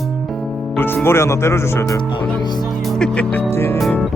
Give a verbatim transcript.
그 중거리 하나 때려주셔야 돼요. 아, 네.